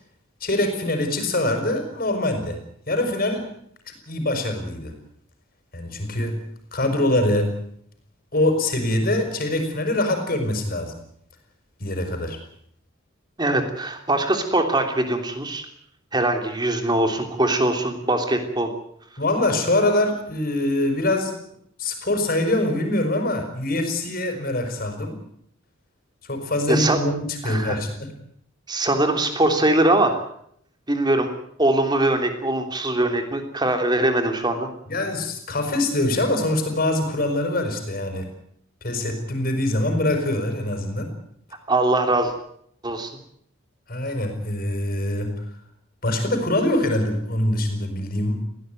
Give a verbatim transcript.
Çeyrek finale çıksalardı normaldi. Yarı final çok iyi başarılıydı. Yani çünkü kadroları o seviyede çeyrek finali rahat görmesi lazım bir yere kadar. Evet. Başka spor takip ediyor musunuz? Herhangi yüzme olsun, koşu olsun, basketbol. Valla şu aralar e, biraz spor sayılıyor mu bilmiyorum ama U F C'ye merak saldım. Çok fazla E, sa- video çıkıyor karşıma. sanırım spor sayılır ama bilmiyorum olumlu bir örnek mi, olumsuz bir örnek mi karar veremedim şu anda. Yani kafes dövüş ama sonuçta bazı kuralları var işte yani. Pes ettim dediği zaman bırakıyorlar en azından. Allah razı olsun. Aynen. Ee, başka da kural yok herhalde onun dışında bildiğim.